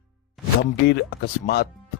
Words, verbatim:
ગંભીર અકસ્માત